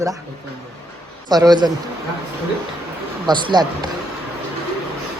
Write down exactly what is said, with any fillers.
सर्वजण बसल्यात.